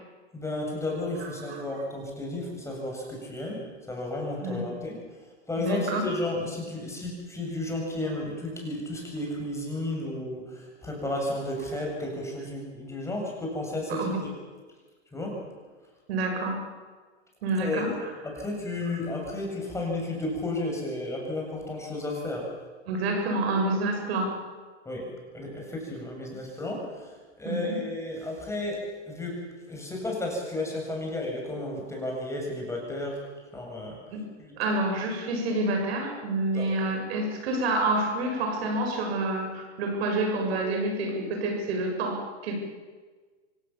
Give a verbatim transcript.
Ben, tout d'abord, il faut savoir, comme je t'ai dit, il faut savoir ce que tu aimes, ça va vraiment t'orienter. Par exemple, si, t'es genre, si, tu, si tu es du genre qui aime tout, qui, tout ce qui est cuisine ou préparation de crêpes, quelque chose du, du genre, tu peux penser à cette idée. Tu vois? D'accord. D'accord. Après tu, après, tu feras une étude de projet, c'est la plus importante chose à faire. Exactement, un business plan. Oui, effectivement, un business plan. Et après, vu, je ne sais pas ta situation familiale, elle est comment? Tu es marié, célibataire, genre, euh... Alors, je suis célibataire, mais euh, est-ce que ça influe forcément sur euh, le projet qu'on va débuter? Ou peut-être c'est le temps qui...